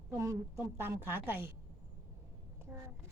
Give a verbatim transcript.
ต้มต้มตำขาไก่